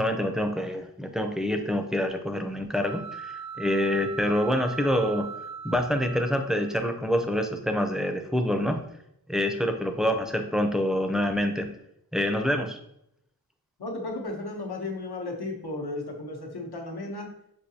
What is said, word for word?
Solamente me tengo que, me tengo que ir, tengo que ir a recoger un encargo. Eh, pero bueno, ha sido bastante interesante charlar con vos sobre estos temas de, de fútbol, ¿no? Eh, espero que lo podamos hacer pronto nuevamente. Eh, nos vemos. No te preocupes, Fernando, más bien muy amable a ti por esta conversación tan amena.